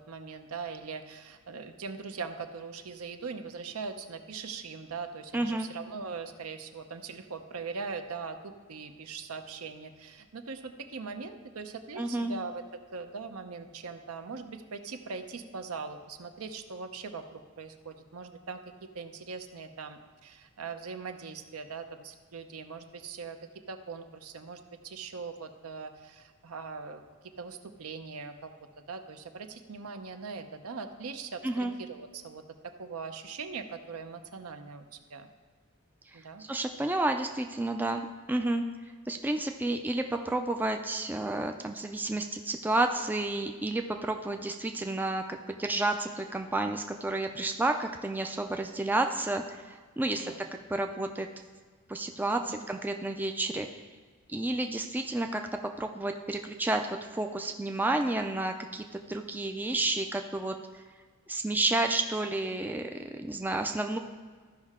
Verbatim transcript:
момент, да, или э, тем друзьям, которые ушли за едой, не возвращаются, напишешь им, да, то есть они же все Мгм. равно, э, скорее всего, там телефон проверяют, да, а тут ты пишешь сообщение. Ну, то есть вот такие моменты, то есть отвлечь Мгм. себя в этот, э, да, момент чем-то, может быть, пойти пройтись по залу, посмотреть, что вообще вокруг происходит, может быть, там какие-то интересные там э, взаимодействия, да, там с людей, может быть, э, какие-то конкурсы, может быть, еще вот э, а, какие-то выступления кого-то, да, то есть обратить внимание на это, да, отвлечься, Мгм. абстрагироваться вот от такого ощущения, которое эмоциональное у тебя, да. Слушай, поняла, действительно, да. Мгм. То есть, в принципе, или попробовать, э, там, в зависимости от ситуации, или попробовать действительно как бы держаться той компании, с которой я пришла, как-то не особо разделяться, ну, если это как бы работает по ситуации в Мгм. конкретном вечере. Или действительно как-то попробовать переключать вот фокус внимания на какие-то другие вещи, и как бы вот смещать, что ли, э, не знаю, основную